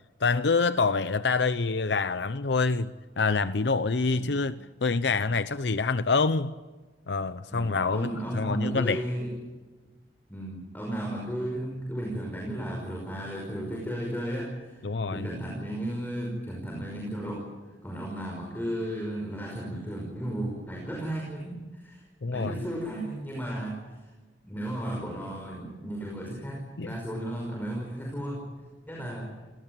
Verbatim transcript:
Toàn cứ tỏ vẻ là ta đây gà lắm thôi, à, làm tí độ đi chứ tôi đánh gà này chắc gì đã ăn được ông. Ờ, xong vào ông ông xong nào như mà con cứ đẻ. ừ, ông nào mà cứ cứ bình thường đánh là thừa mà thừa cái chơi chơi á Đúng thì rồi. cẩn thận những cẩn thận là những châu độ. Còn ông nào mà cứ ra sân thường thường ví dụ đánh rất hay Đúng đánh rồi. rất siêu thành nhưng mà nếu mà của nó nhiều người sẽ khác đa số nó là mấy ông sẽ thua, nhất là